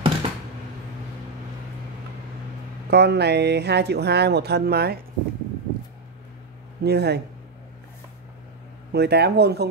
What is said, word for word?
Con này hai triệu hai một thân máy như hình mười tám vôn không